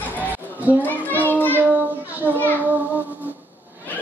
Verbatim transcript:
天都有愁。